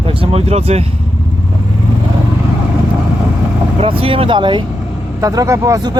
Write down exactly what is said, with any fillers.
Także moi drodzy, pracujemy dalej. Ta droga była zupełnie